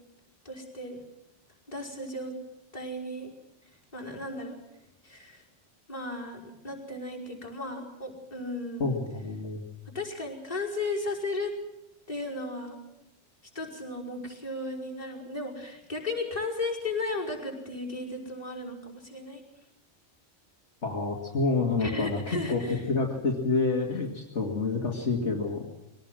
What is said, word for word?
として出す状態に、まあ、な, なんだろうまあなってないっていうか、まあお、うん、確かに完成させるっていうのは一つの目標になる。でも逆に完成してない音楽っていう芸術もあるのかもしれない。ああ、そうなのかな。結構哲学的でちょっと難しいけど。